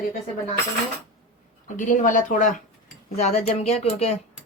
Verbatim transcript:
तरीके से बनाते हैं। ग्रीन वाला थोड़ा ज़्यादा जम गया क्योंकि